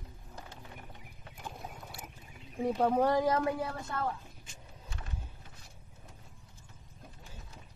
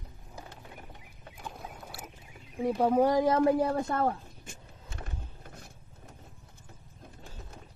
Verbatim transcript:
Ini pemula yang menyapa sawah.